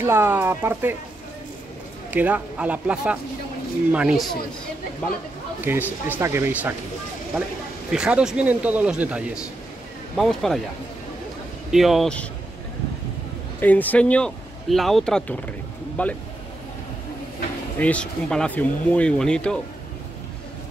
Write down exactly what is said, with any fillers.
La parte que da a la plaza Manises, ¿vale? Que es esta que veis aquí, ¿vale? Fijaros bien en todos los detalles. Vamos para allá y os enseño la otra torre, ¿vale? Es un palacio muy bonito,